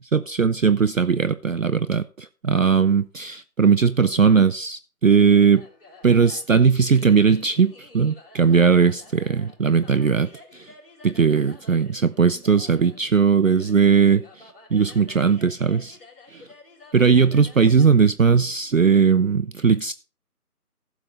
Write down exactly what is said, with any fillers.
Esa opción siempre está abierta, la verdad. Am, para muchas personas. Eh, pero es tan difícil cambiar el chip, ¿no? Cambiar este, la mentalidad. De que se, se ha puesto, se ha dicho desde incluso mucho antes, ¿sabes? Pero hay otros países donde es más eh, flex-